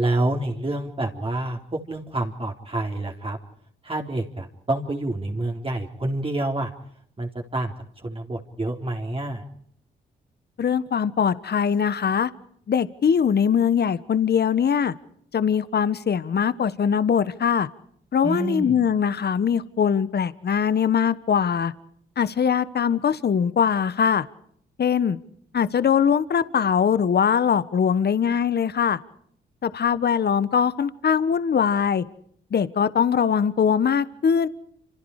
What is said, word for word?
แล้วในเรื่องแบบว่าพวกเรื่องความปลอดภัยล่ะครับถ้าเด็กอะต้องไปอยู่ในเมืองใหญ่คนเดียวอะมันจะต่างจากชนบทเยอะไหมอะเรื่องความปลอดภัยนะคะเด็กที่อยู่ในเมืองใหญ่คนเดียวเนี่ยจะมีความเสี่ยงมากกว่าชนบทค่ะเพราะอืว่าในมเมืองนะคะมีคนแปลกหน้าเนี่ยมากกว่าอาชญากรรมก็สูงกว่าค่ะเช่นอาจจะโดนล้วงกระเป๋าหรือว่าหลอกลวงได้ง่ายเลยค่ะสภาพแวดล้อมก็ค่อนข้างวุ่นวายเด็กก็ต้องระวังตัวมากขึ้น